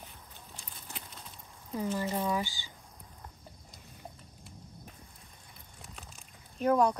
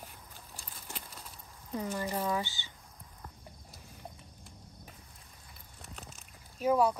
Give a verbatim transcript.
Oh my gosh. You're welcome.